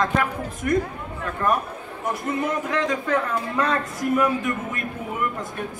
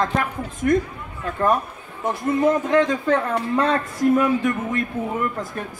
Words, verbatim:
à Carrefour Sud, d'accord? Donc je vous demanderai de faire un maximum de bruit pour eux parce que